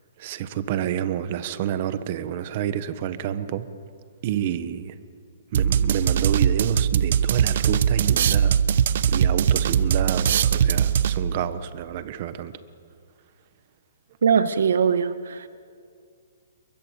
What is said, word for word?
se fue para, digamos, la zona norte de Buenos Aires, se fue al campo y me, me mandó videos de toda la ruta inundada y autos inundados, o sea, es un caos, la verdad que llueva tanto. No, sí, obvio.